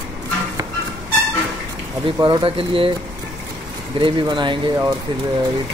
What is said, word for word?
अभी परोठा के लिए ग्रेवी बनाएंगे और फिर